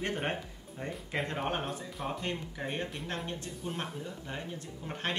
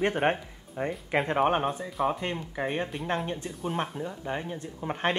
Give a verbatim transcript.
biết rồi đấy. Đấy, kèm theo đó là nó sẽ có thêm cái tính năng nhận diện khuôn mặt nữa. Đấy, nhận diện khuôn mặt hai D.